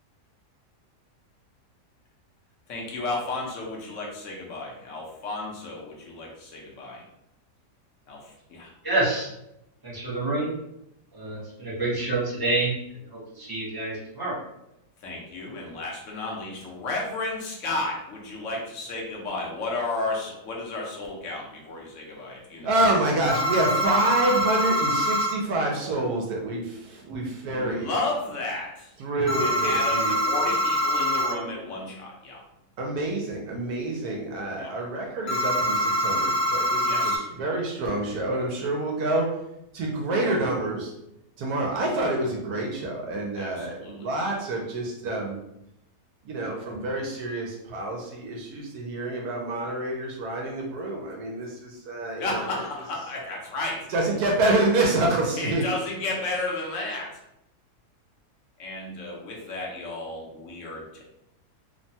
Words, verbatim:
Thank you, Alfonso. Would you like to say goodbye? Alfonso, would you like to say goodbye? Alf, yeah. Yes. Thanks for the room. Uh, it's been a great show today, and hope to see you guys tomorrow. Thank you. And last but not least, Reverend Scott, would you like to say goodbye? What are our what is our soul count before you say goodbye? If you know. Oh my gosh, we have five hundred sixty-five souls that we've we've ferried. Love that. Through. We had up to forty people in the room at one shot. Yeah. Amazing, amazing. Uh, yeah. Our record is up in the six hundreds, but this yes. is a very strong show, and I'm sure we'll go to greater numbers tomorrow. I thought it was a great show, and uh, lots of just, um, you know, from very serious policy issues to hearing about moderators riding the broom. I mean, this is, uh, you know, this is, that's right. Doesn't get better than this, Uncle Steve. It doesn't get better than that. And uh, with that, y'all, we are. T-